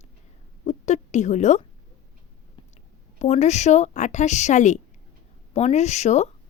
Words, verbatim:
উত্তরটি হলো পনেরোশো আঠাশ সালে পনেরোশো